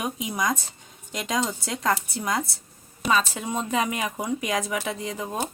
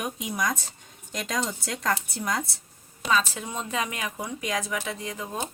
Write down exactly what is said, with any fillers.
কি মাছ, এটা হচ্ছে কাকচি মাছ। মাছের মধ্যে আমি এখন পেঁয়াজ বাটা দিয়ে দেবো।